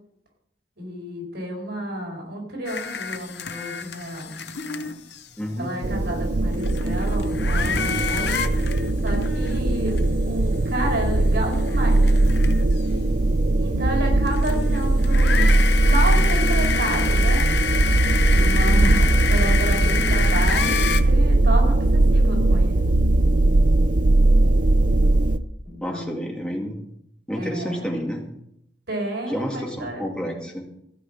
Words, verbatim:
E tem uma, um triângulo amoroso nela. Uhum. Ela é casada com o marido dela, só que o cara é legal demais. Então ele acaba sendo mal interpretado, né? Pela terapia de trabalho e se torna obsessiva com ele. Nossa, é bem, bem interessante também, né? Tem. Que é uma situação complexa.